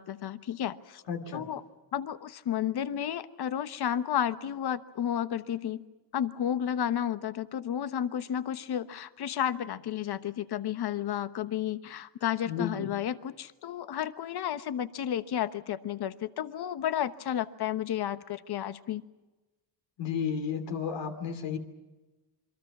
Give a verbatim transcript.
होता था, ठीक है? अच्छा। तो अब उस मंदिर में अ, रोज़ शाम को आरती हुआ हुआ करती थी। अब भोग लगाना होता था, तो रोज़ हम कुछ न कुछ प्रसाद बना के ले जाते थे। कभी हलवा, कभी गाजर का बिल्कुल। हलवा या कुछ, तो हर कोई ना ऐसे बच्चे लेके आते थे अपने घर से, तो वो बड़ा अच्छा लगता है मुझे याद करके आज भी। जी, ये तो आपने सही